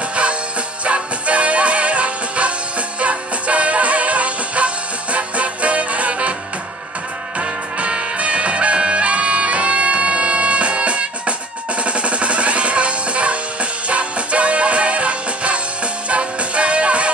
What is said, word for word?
(no speech)